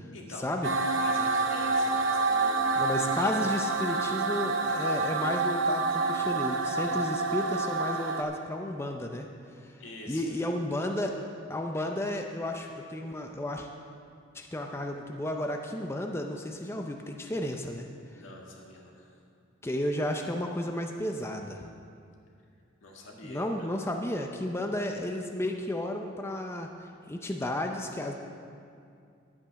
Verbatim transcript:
Então. Sabe? Não, mas casas de espiritismo é, é mais voltado para o cristianismo. Centros espíritas são mais voltados para a Umbanda, né? Isso. E, e a Umbanda, a Umbanda é, eu acho que tem uma, eu acho que tem uma carga muito boa. Agora aqui em Umbanda, não sei se você já ouviu, que tem diferença, né? Não, não sabia. Que aí eu já acho que é uma coisa mais pesada. Não sabia. Não, não sabia? Que em Umbanda eles meio que oram para entidades que as